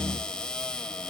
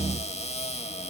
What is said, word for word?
(no speech)